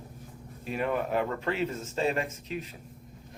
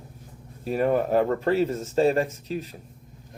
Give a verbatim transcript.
You know, a reprieve is a stay of execution.